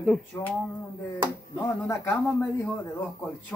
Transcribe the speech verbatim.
colchón de... No, en una cama me dijo de dos colchones.